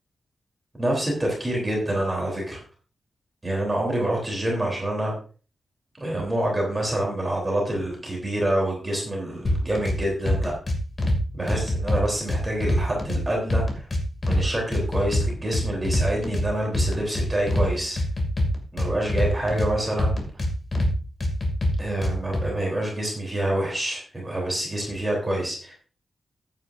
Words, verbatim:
نفس التفكير جدا انا على فكرة. يعني انا عمري ما رحت الجيم عشان انا آه، معجب مثلا بالعضلات الكبيرة والجسم الجامد جدا، لا. بحس ان انا بس محتاج الحد الادنى من الشكل الكويس للجسم اللي يساعدني ان انا البس اللبس بتاعي كويس. ما بقاش جايب حاجة مثلا آه، ما بقى- ما يبقاش جسمي فيها وحش، يبقى بس جسمي فيها كويس.